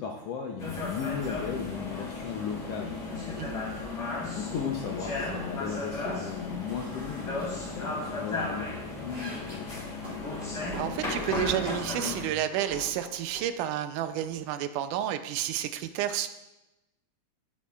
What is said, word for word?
Parfois, il y a un nouveau label ou une version locale. On commence à voir ça, des versions moins connues. En fait, tu peux déjà vérifier si le label est certifié par un organisme indépendant et puis si ces critères